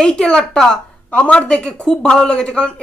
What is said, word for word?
এই ট্রেলারটা আমার দেখে খুব ভালো লেগেছে, কারণ